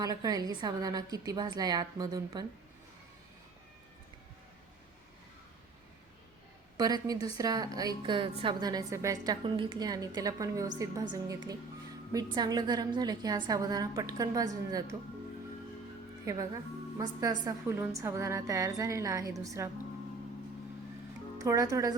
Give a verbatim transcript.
मला कळेल की साबुदाणा किती भाजला आहे आतमधून. पण परत मी दुसरा एक साबुदाण्याचं बॅच टाकून घेतली आणि त्याला पण व्यवस्थित भाजून घेतली. मीठ चांगलं गरम झालं की हा साबुदाणा पटकन भाजून जातो. हे बघा मस्त असा फुलून साबुदाणा तयार झालेला आहे. दुसरा थोडा थोडा